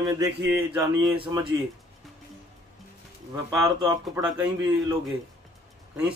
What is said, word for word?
में देखिए, जानिए, समझिए। व्यापार तो आप कपड़ा कहीं भी लोगे, कहीं